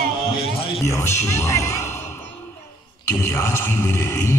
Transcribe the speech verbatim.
ये अवश्य हुआ क्योंकि आज भी मेरे